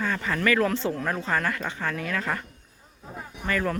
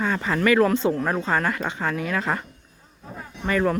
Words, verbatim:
ห้าพันไม่รวมส่งนะลูกค้านะราคานี้นะคะไม่รวม